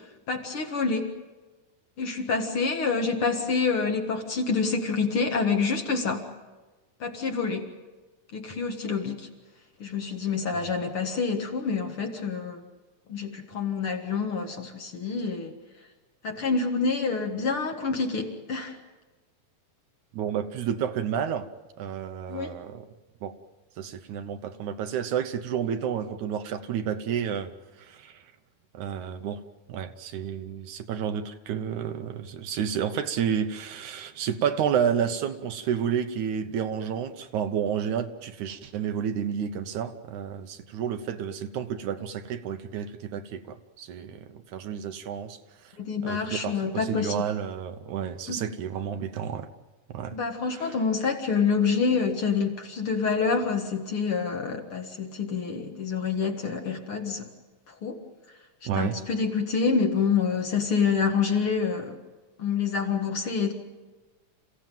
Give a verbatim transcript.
Papier volé. Et je suis passée, euh, j'ai passé euh, les portiques de sécurité avec juste ça. Papier volé. Écrit au stylo bic. Et je me suis dit, mais ça va jamais passer et tout. Mais en fait, euh, j'ai pu prendre mon avion euh, sans souci. Et après une journée euh, bien compliquée. Bon, bah, plus de peur que de mal. Euh, Oui. bon, ça s'est finalement pas trop mal passé. C'est vrai que c'est toujours embêtant hein, quand on doit refaire tous les papiers. euh, euh, bon, ouais, c'est c'est pas le genre de truc. que- c'est c'est- en fait, c'est c'est pas tant la, la somme qu'on se fait voler qui est dérangeante. Enfin bon, en général, tu te fais jamais voler des milliers comme ça. Euh, c'est toujours le fait de, c'est le temps que tu vas consacrer pour récupérer tous tes papiers, quoi. C'est faire jouer les assurances, La euh, toute la démarche, partie euh, pas possible. procédurale. euh, ouais, c'est ça qui est vraiment embêtant. Ouais. Ouais. Bah, franchement, dans mon sac, euh, l'objet euh, qui avait le plus de valeur, euh, c'était euh, bah, c'était des, des oreillettes euh, AirPods Pro. J'étais un Ouais. petit peu dégoûtée, mais bon, euh, ça s'est arrangé. Euh, on me les a remboursées et